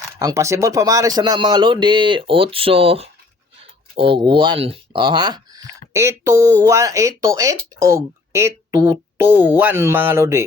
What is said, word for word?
Ang possible pamares na mga lodi, eight o one. Oh, ha? eight to eight o eight o eight to two one mga lodi.